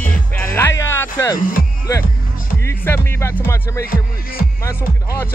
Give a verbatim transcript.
Liar, I tell you. Look, you sent me back to my Jamaican roots. Man's talking hard.